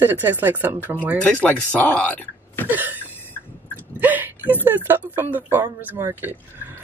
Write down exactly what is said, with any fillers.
Did it taste like something from where? It tastes like sod. He said something from the farmer's market.